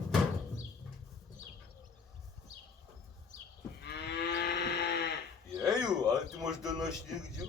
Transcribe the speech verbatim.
Jeju, ale ty masz donośnych dziób.